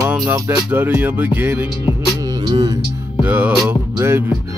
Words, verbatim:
Wrong off that dirty in beginning. Yo, baby.